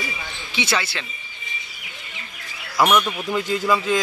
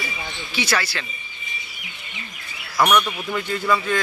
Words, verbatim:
কি চাইছেন? আমরা তো প্রথমে চেয়েছিলাম যে